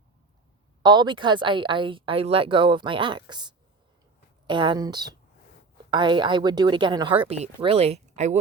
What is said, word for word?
all because I, I, I let go of my ex. And I, I would do it again in a heartbeat. Really, I would.